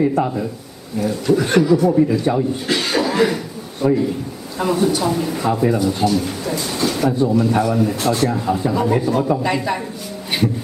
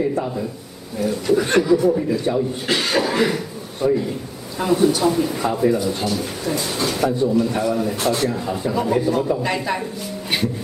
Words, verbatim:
最大的呃数字货币的交易，所以他们很聪明，他非常的聪明。对，但是我们台湾呢，到现在好像还没什么动静。